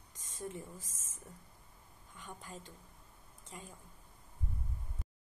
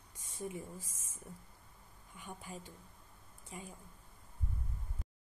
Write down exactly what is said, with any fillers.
吃流食，好好排毒，加油！